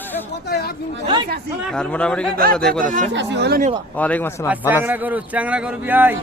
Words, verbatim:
আর মোটামুটি কিন্তু দেখবো। ওয়ালাইকুম আসসালাম। চ্যাংড়া গরু চ্যাংড়া গরু ভাই